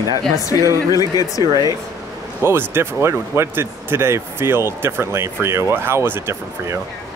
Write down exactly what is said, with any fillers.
That yeah. must feel really good too, right? What was different? What, what did today feel differently for you? How was it different for you?